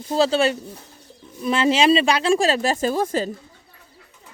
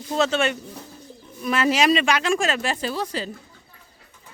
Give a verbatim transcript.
ফুফাতো ভাই মানে এমনি বাগান করে বেচে বুঝছেন।